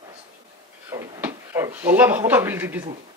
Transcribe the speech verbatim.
والله مخبوطه بجلد الجزم.